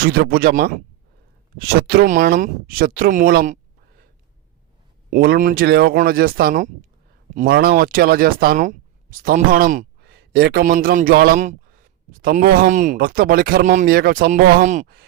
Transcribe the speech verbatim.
క్షుద్ర పూజమ్మ శత్రు మరణం శత్రు మూలం మూలం నుంచి లేవకుండా చేస్తాను, మరణం వచ్చేలా చేస్తాను. స్తంభనం ఏకమంత్రం జ్వాలం స్తంభోహం రక్త బలికర్మం ఏక సంభోహం